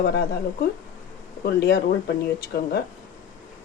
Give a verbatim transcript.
வராத அளவுக்கு உருண்டையாக ரோல் பண்ணி வச்சுக்கோங்க.